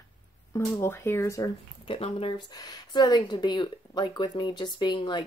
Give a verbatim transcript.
My little hairs are getting on my nerves. It's nothing to be like with me just being like